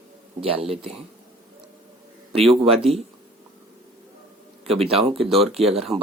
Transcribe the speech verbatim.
जान लेते हैं। प्रयोगवादी कविताओं के दौर की अगर हम